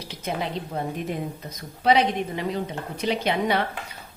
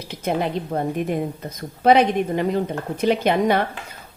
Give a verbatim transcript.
ಎಷ್ಟು ಚೆನ್ನಾಗಿ ಬಂದಿದೆ ಅಂತ. ಸೂಪರ್ ಆಗಿದೆ ಇದು. ನಮಗೆ ಉಂಟಲ್ಲ ಕುಚ್ಚಲಕ್ಕಿ ಅನ್ನ